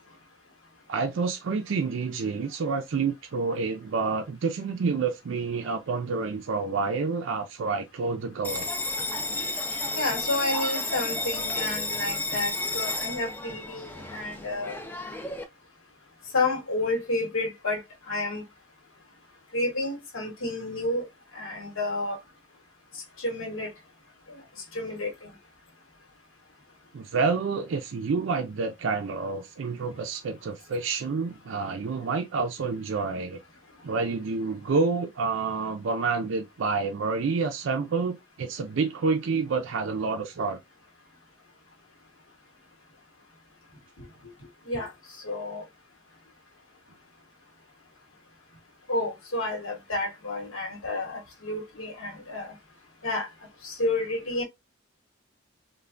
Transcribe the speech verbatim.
It was pretty engaging, so I flew through it, but it definitely left me uh, pondering for a while after I closed the cover. Yeah, so I need something and like that. So I have reading and uh, some old favorite, but I am craving something new and uh, stimulate, stimulating. Well, if you like that kind of introspective fiction, uh, you might also enjoy Where Did You Go? Uh, Bombarded by Maria Sample. It's a bit creaky, but has a lot of heart. Yeah, so oh, so I love that one and uh, absolutely and uh, yeah, absurdity